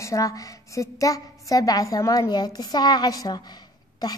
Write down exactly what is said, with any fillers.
عشرة ستة سبعة ثمانية تسعة عشرة.